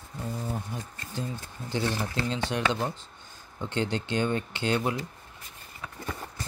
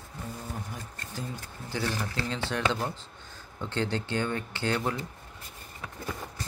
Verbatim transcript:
uh, I think there is nothing inside the box. Okay, they gave a cable